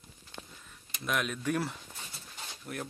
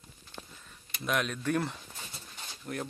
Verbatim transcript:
Далі дим. Ну, я